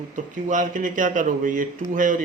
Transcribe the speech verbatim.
तो Q R के लिए क्या करोगे, ये टू है और